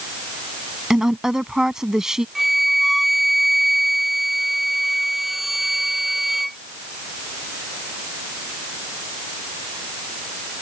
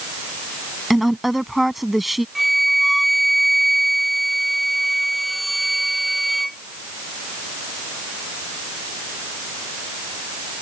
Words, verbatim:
And on other parts of the sheet,